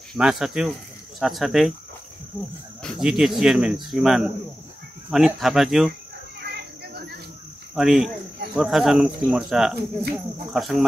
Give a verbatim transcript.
महासचिव साथसाथै जिटिए चेयरम्यान श्रीमान अनित थापाज्यू अनि गोर्खा जनमुक्ति मोर्चा खरसाङ